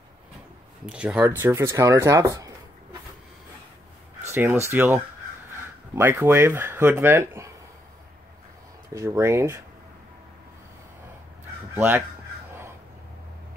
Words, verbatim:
Your hard surface countertops. Stainless steel microwave hood vent. There's your range. Black